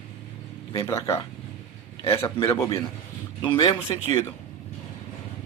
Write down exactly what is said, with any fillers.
e vem pra cá. Essa é a primeira bobina. No mesmo sentido,